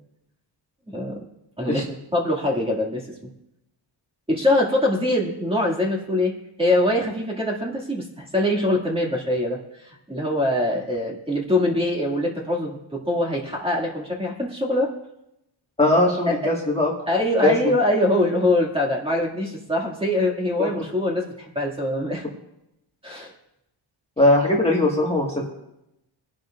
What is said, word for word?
آه انا مش بابلو حاجه كده الناس اسمه اتشهرت فتره، بس دي نوع زي ما تقول ايه، هي روايه خفيفه كده فانتسي، بس تحسها ايه شغل التنميه البشريه ده اللي هو آه اللي بتؤمن بيه واللي انت تعوزه بقوه هيتحقق لك ومش عارف ايه، عارف انت الشغل ده؟ اه شغل الكسب بقى. ايوه ايوه ايوه هو هو بتاع ده، ما عجبتنيش الصراحه، بس هي هي روايه مشهوره والناس بتحبها لسبب ما. حاجات غريبه الصراحه ومبسطه.